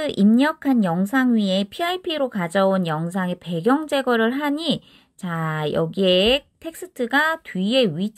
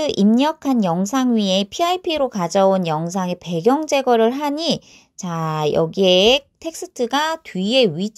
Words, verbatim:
입력한 영상 위에 피아이피로 가져온 영상의 배경 제거를 하니 자 여기에 텍스트가 뒤에 위치